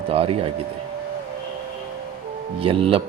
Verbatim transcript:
ದಾರಿಯಾಗಿದೆ. ಎಲ್ಲ